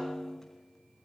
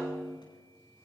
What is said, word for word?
(no speech)